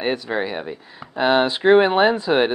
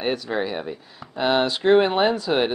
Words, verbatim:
It's very heavy. Uh, screw-in lens hood.